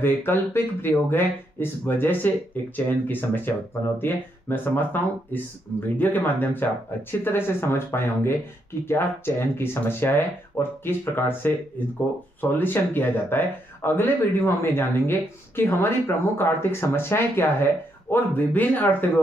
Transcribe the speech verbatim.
वैकल्पिक प्रयोग है, इस वजह से एक चयन की समस्या उत्पन्न होती है। मैं समझता हूं इस वीडियो के माध्यम से आप अच्छी तरह से समझ पाए होंगे कि क्या चयन की समस्या है और किस प्रकार से इनको सॉल्यूशन किया जाता है। अगले वीडियो में हम ये जानेंगे कि हमारी प्रमुख आर्थिक समस्याएं क्या है और विभिन्न अर्थव्यवस्था